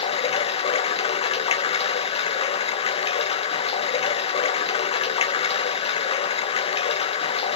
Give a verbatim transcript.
(no speech)